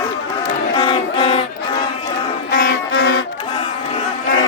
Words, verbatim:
(no speech)